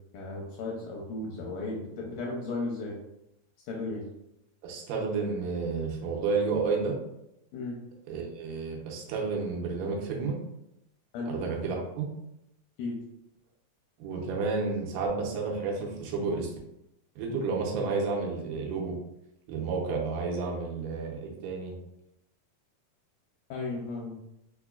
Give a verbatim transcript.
كويب سايتس او تولز او اي، بت- بتعمل ديزاين ازاي؟ تستخدم ايه؟ بستخدم آه، في موضوع اليو اي ده، امم. آه، بستخدم برنامج فيجما، حلو. حضرتك اكيد عارفه. اكيد. وكمان ساعات بستخدم حاجات في الفوتوشوب والإليستريتور، لو مثلا عايز اعمل لوجو للموقع، او عايز اعمل آه، ايه تاني، ايوه فاهم.